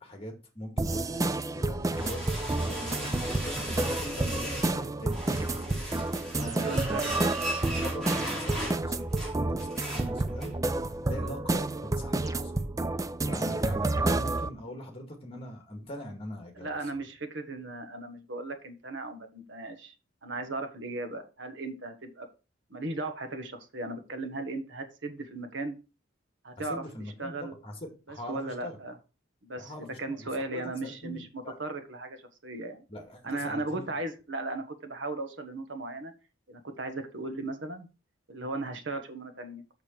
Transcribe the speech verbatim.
حاجات ممكن لا انا مش فكره ان انا مش بقول لك امتنع او ما تمتنعش، انا عايز اعرف الاجابه. هل انت هتبقى ماليش دعوه بحياتك الشخصيه، انا بتكلم هل انت هتسد في المكان، هتعرف تشتغل بس ولا لا؟ بس ده كان سؤالي، انا مش مش متطرق لحاجه شخصيه يعني. لا انا انا كنت عايز لا لا انا كنت بحاول اوصل لنقطه معينه. انا كنت عايزك تقول لي مثلا اللي هو انا هشتغل شغلانه ثانيه،